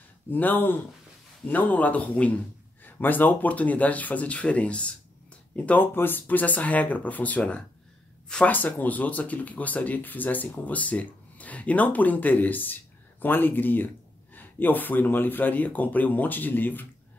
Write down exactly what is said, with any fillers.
não, não no lado ruim, mas na oportunidade de fazer diferença. Então eu pus, pus essa regra para funcionar. Faça com os outros aquilo que gostaria que fizessem com você. E não por interesse, com alegria. E eu fui numa livraria, comprei um monte de livro,